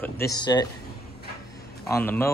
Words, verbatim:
Put this set on the mower.